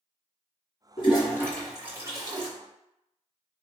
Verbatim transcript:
(no speech)